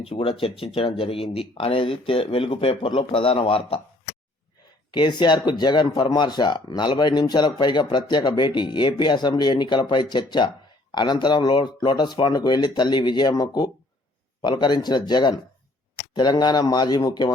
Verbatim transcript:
కూడా చర్చించడం జరిగింది అనేది వెలుగు పేపర్లో ప్రధాన వార్త. కేసీఆర్కు జగన్ పరామర్శ, నలభై నిమిషాలకు పైగా ప్రత్యేక భేటీ, ఏపీ అసెంబ్లీ ఎన్నికలపై చర్చ. అనంతరం లో లోటస్ పాండ్కు వెళ్లి తల్లి విజయమ్మకు పలకరించిన జగన్. తెలంగాణ మాజీ ముఖ్యమంత్రి